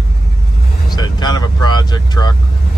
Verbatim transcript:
Said kind of a project truck.